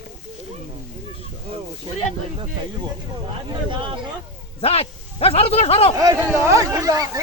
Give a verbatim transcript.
যাই, সরো তুমি সরো।